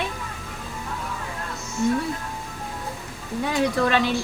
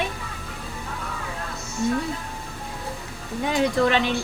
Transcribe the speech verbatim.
Hmm. Tingnan yung hitsura ni